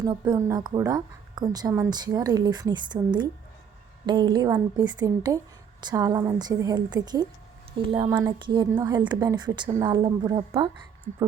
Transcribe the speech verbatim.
నొప్పి ఉన్నా కూడా కొంచెం మంచిగా రిలీఫ్ని ఇస్తుంది. డైలీ వన్ పీస్ తింటే చాలా మంచిది హెల్త్కి. ఇలా మనకి ఎన్నో హెల్త్ బెనిఫిట్స్ ఉన్న అల్లం బుర్రప్ప ఇప్పుడు